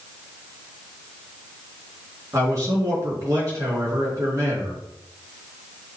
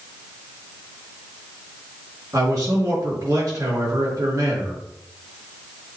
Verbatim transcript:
I was somewhat perplexed, however, at their manner.